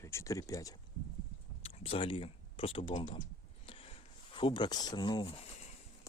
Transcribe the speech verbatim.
чотири п'ять. Взагалі, просто бомба. Фубракс, ну,